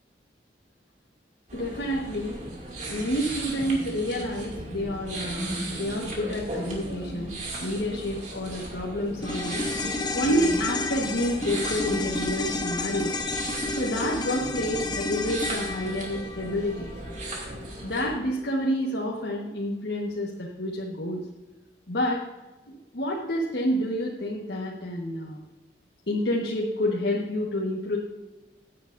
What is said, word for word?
Definitely, many students realize they are uh, they are good at communication, leadership, or problem solving only after being tested in the real scenario. So that workplace reveals a hidden ability. That discovery is often influences the future goals. But what extent do you think that an uh, internship could help you to improve?